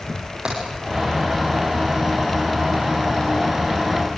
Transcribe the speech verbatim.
(no speech)